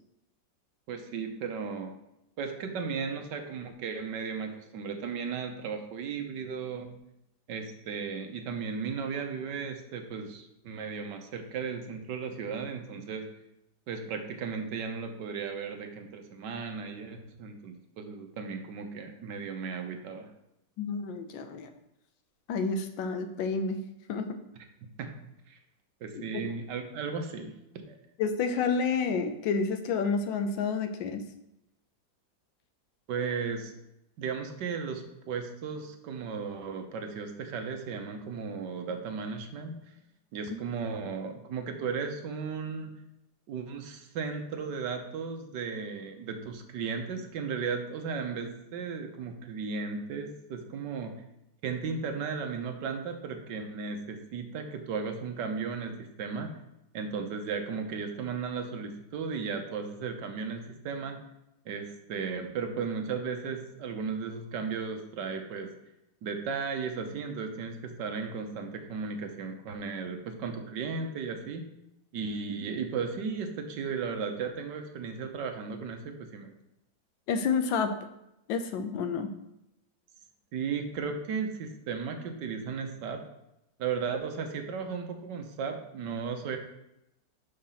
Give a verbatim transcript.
Pues sí, pero pues que también, o sea, como que medio me acostumbré también al trabajo híbrido, este, y también mi novia vive, este, pues medio más cerca del centro de la ciudad, entonces, pues prácticamente ya no la podría ver de que entre semana y eso, entonces, pues eso también como que medio me agüitaba. Mm, ya veo. Ahí está el peine. Pues sí, al- algo así. Este jale que dices que vas más avanzado, ¿de qué es? Pues digamos que los puestos como parecidos a este jale se llaman como data management y es como, como que tú eres un, un centro de datos de, de tus clientes que en realidad, o sea, en vez de como clientes, es como gente interna de la misma planta, pero que necesita que tú hagas un cambio en el sistema. Entonces ya como que ellos te mandan la solicitud y ya tú haces el cambio en el sistema, este, pero pues muchas veces algunos de esos cambios trae pues detalles así, entonces tienes que estar en constante comunicación con el, pues con tu cliente y así. Y, y pues sí, está chido y la verdad ya tengo experiencia trabajando con eso y pues sí me gusta. ¿Es en S A P eso o no? Sí, creo que el sistema que utilizan es S A P. La verdad, o sea, sí he trabajado un poco con S A P, no soy